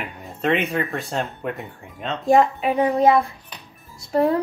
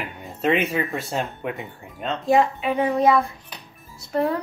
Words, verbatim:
thirty-three percent whipping cream, yeah? Yeah, and then we have spoon.